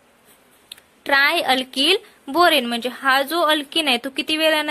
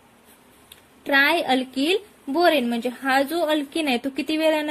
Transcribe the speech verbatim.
try alkyl borane म्हणजे हा जो अल्किन आहे तो किती वेळाने